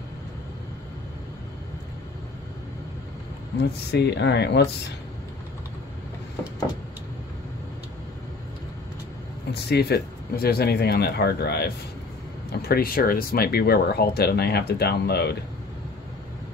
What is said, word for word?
Let's see. All right, let's let's see if it if there's anything on that hard drive. I'm pretty sure this might be where we're halted and I have to download.